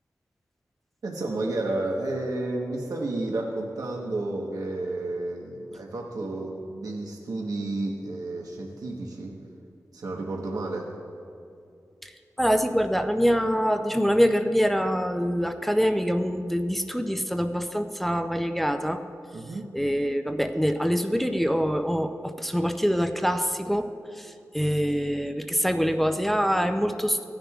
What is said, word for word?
Insomma, Chiara, eh, mi stavi raccontando che hai fatto degli studi eh, scientifici, se non ricordo male. Allora, sì, guarda, la mia, diciamo, la mia carriera eh, accademica un- de- di studi è stata abbastanza variegata. Mhm. E, vabbè, ne- alle superiori ho- ho- ho- sono partita dal classico, eh, perché sai quelle cose, ah, è molto